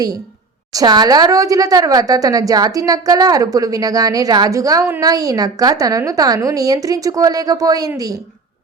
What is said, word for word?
చాలా రోజుల తర్వాత తన జాతి నక్కల అరుపులు వినగానే రాజుగా ఉన్న ఈ నక్క తనను తాను నియంత్రించుకోలేకపోయింది.